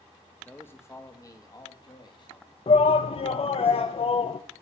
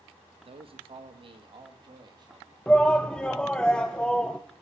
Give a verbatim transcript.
Those who follow me all perish. From your asshole.